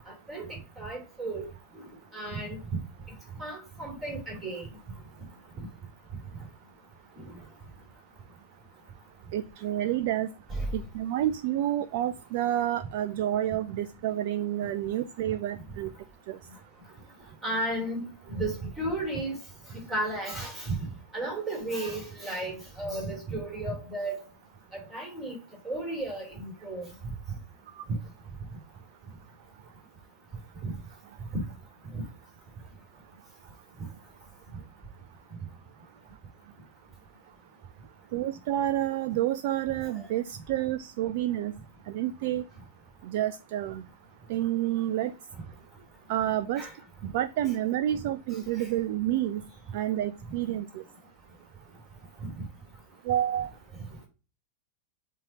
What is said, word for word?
authentic Thai food, and it sparks something again. It really does. It reminds you of the uh, joy of discovering a new flavor and textures. And the stories we collect along the way, like uh, the story of that a tiny trattoria in Rome. Those are uh, those are uh, best uh, souvenirs, aren't they? Just uh, tinglets, uh, but but the memories of incredible meals and the experiences.